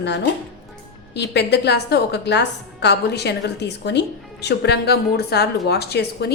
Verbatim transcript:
ఉన్నాను. ఈ పెద్ద గ్లాస్తో ఒక గ్లాస్ కాబూలీ శనగలు తీసుకొని శుభ్రంగా మూడు సార్లు వాష్ చేసుకొని